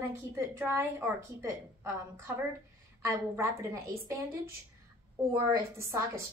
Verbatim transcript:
and keep it dry or keep it um, covered, I will wrap it in an ace bandage, or if the sock is